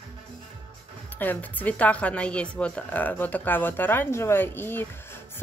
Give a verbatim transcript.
В цветах она есть вот, вот такая вот оранжевая и с